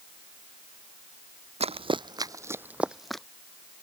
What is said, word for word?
(no speech)